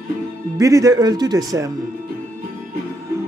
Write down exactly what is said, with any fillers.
Biri de öldü desem,